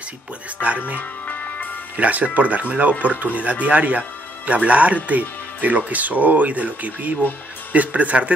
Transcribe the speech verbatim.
si puedes darme. Gracias por darme la oportunidad diaria de hablarte de lo que soy, de lo que vivo, de expresarte